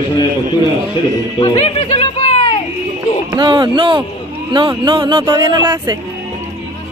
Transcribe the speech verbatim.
No, no, no, no, no, todavía no la hace.